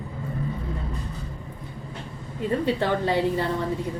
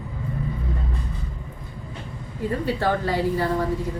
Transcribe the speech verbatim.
ഇതും വിത്തൗട്ട് ലൈനിങ്ങിലാണ് വന്നിരിക്കുന്നത്.